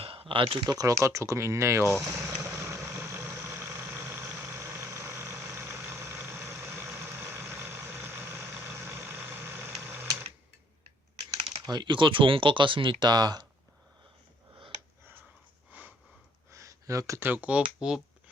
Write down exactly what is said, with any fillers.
아직도 가루가 조금 있네요. 아, 이거 좋은 것 같습니다. 이렇게 되고 뭐